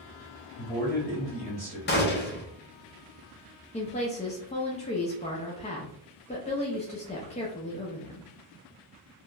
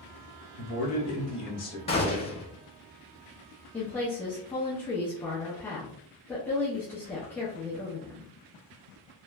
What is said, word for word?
Boarded Indians security. In places, fallen trees barred our path, but Billy used to step carefully over them.